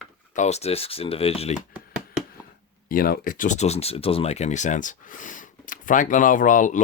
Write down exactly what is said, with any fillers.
those discs individually, you know, it just doesn't, it doesn't make any sense. Franklin overall